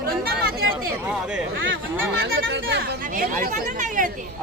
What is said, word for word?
ಒಂದ ಮಾತು ಹೇಳ್ತೇವೆ. ಹಾ ಒಂದ ಮಾತು ನಮ್ದು. ನಾವ್ ಎಲ್ಲಿ ಬಂದ್ರು ನಾವ್ ಹೇಳ್ತೇವೆ.